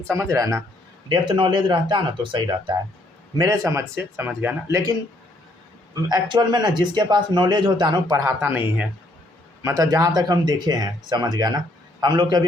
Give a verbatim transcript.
समझ रहा है ना, डेप्थ नॉलेज रहता है ना तो सही रहता है मेरे समझ से, समझ गया ना। लेकिन एक्चुअल में ना जिसके पास नॉलेज होता है ना वो पढ़ाता नहीं है, मतलब जहाँ तक हम देखे हैं, समझ गया ना। हम लोग कभी